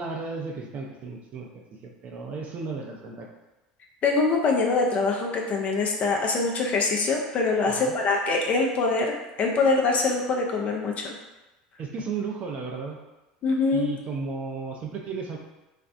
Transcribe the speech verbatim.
La verdad es de que sí tengo que hacer muchísimo ejercicio, pero es una de las ventajas. Tengo un compañero de trabajo que también está, hace mucho ejercicio, pero lo hace Ajá. para que él poder, él poder darse el lujo de comer mucho. Es que es un lujo, la verdad. Ujú. Y como siempre tienes hambre